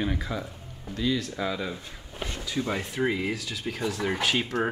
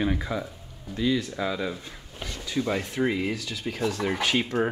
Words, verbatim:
I'm gonna cut these out of two by threes just because they're cheaper